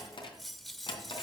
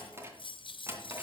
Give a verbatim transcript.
(no speech)